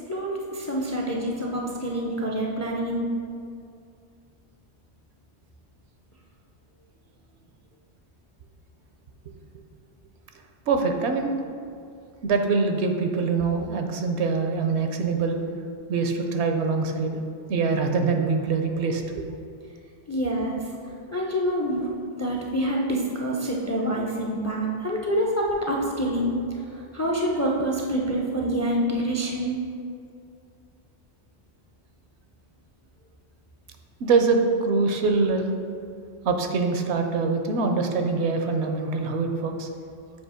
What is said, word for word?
Explore some strategies of upskilling, career planning, Perfect. I mean, that will give people, you know, accent, uh, I mean, actionable ways to thrive alongside A I rather than being replaced. Yes, and you know that we have discussed sector-wise impact. I'm curious about upskilling. How should workers prepare for A I integration? There's a crucial uh, upskilling start uh, with, you know, understanding A I fundamental, how it works,